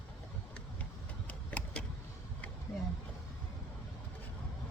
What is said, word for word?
Yan.